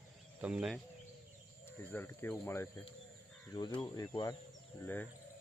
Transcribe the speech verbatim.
તમને રિઝલ્ટ કેવું મળે છે જોજો એકવાર. એટલે